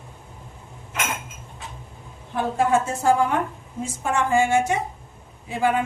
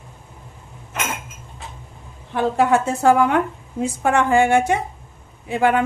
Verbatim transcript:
হালকা হাতে সব আমার মিক্স করা হয়ে গেছে। এবার